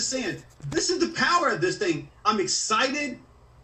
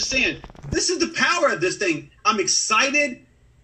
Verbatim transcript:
saying, this is the power of this thing. I'm excited.